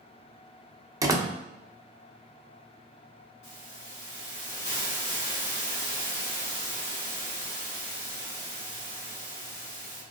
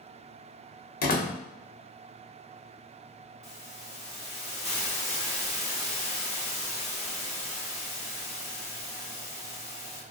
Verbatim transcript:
(no speech)